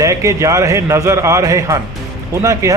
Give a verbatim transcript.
ਲੈ ਕੇ ਜਾ ਰਹੇ ਨਜ਼ਰ ਆ ਰਹੇ ਹਨ। ਉਹਨਾਂ ਕਿਹਾ